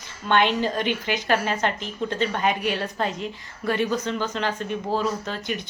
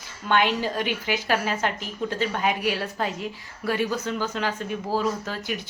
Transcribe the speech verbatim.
Mind refresh करण्यासाठी कुठेतरी बाहेर गेलंच पाहिजे. घरी बसून बसून असं बी बोर होतं, चिडचिड